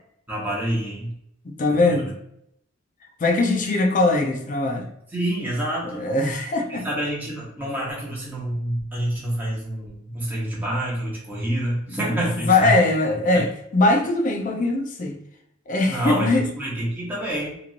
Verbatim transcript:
Trabalho aí, hein? Tá vendo? Vai que a gente vira colega de trabalho. Sim, exato. Quem sabe a gente não não marca você não. A gente não faz um, um treino de bike ou de corrida. Quem Vai, sabe? é, é, bike tudo bem, corrida eu não sei. É, Não, mas mas, músculo tem que ir também.